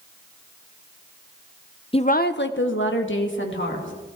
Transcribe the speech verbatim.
He rides like those latter-day centaurs.